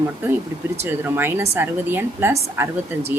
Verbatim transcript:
மட்டும் இப்படி பிரித்து எழுதுகிறோம். மைனஸ் அறுபது என் ப்ளஸ் அறுபத்தஞ்சு